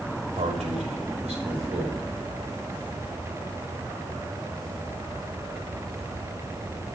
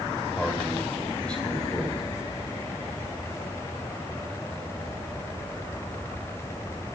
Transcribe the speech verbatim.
harmony is important.